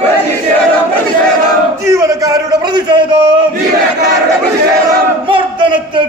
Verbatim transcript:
ജീവനക്കാരുടെ പ്രതിഷേധം, ജീവനക്കാരുടെ പ്രതിഷേധം, മർദ്ദനത്തെ